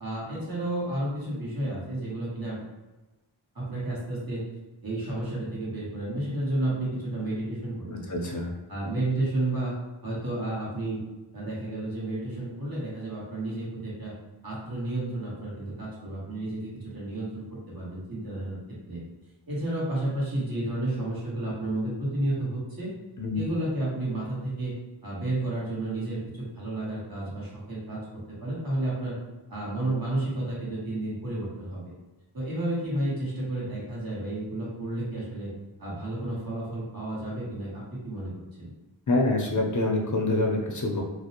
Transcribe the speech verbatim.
আ এছাড়াও আরো কিছু বিষয় আছে যেগুলো কিনা আপনাকে আস্তে, আস্তে এই সমস্যাটা থেকে বের করে আনবে। সেটার জন্য আপনি কিছুটা মেডিটেশন করতে আচ্ছা, পারেন। আচ্ছা। আ মেডিটেশন বা হয়তো আ আপনি আ দেখা গেল যে মেডিটেশন করলে দেখা যাবে আপনার নিজের প্রতি একটা আত্মনিয়ন্ত্রণ আপনার কিন্তু কাজ করবে। আপনি নিজেকে কিছুটা নিয়ন্ত্রণ করতে পারবেন চিন্তাধারার ক্ষেত্রে। এছাড়াও পাশাপাশি যে ধরনের সমস্যাগুলো আপনার মধ্যে প্রতিনিয়ত হচ্ছে, হুম, এগুলোকে আপনি মাথা থেকে আ বের করার জন্য নিজের কিছু ভালো লাগার কাজ বা শখের কাজ করতে পারেন। তাহলে আপনার আ মন মানসিকতা কিন্তু দিন, দিন পরিবর্তন হবে। তো এভাবে কি ভাই চেষ্টা করে দেখা যায় বা এগুলা করলে কি আসলে আ ভালো কোনো ফলাফল পাওয়া যাবে কিনা? আপনি কি মনে করছেন? হ্যাঁ, আসলে আপনি অনেকক্ষণ ধরে অনেক কিছু ব